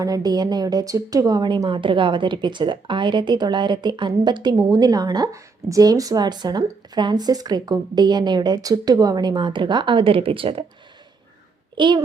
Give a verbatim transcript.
ആണ് D N എയുടെ ചുറ്റുകോവണി മാതൃക അവതരിപ്പിച്ചത്. ആയിരത്തി തൊള്ളായിരത്തി അൻപത്തി മൂന്നിലാണ് ജെയിംസ് വാട്സണും ഫ്രാൻസിസ് ക്രിക്കും ഡി എൻ എയുടെ ചുറ്റുകോവണി മാതൃക അവതരിപ്പിച്ചത്. ഈ